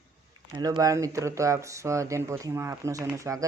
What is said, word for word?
hello બાળ મિત્રો, તો આપ સ્વાધ્યાયન પોથીમાં આપનું સૌનું સ્વાગત